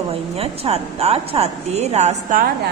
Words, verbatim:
दवाइयाँ, छाता, छाते, रास्ता।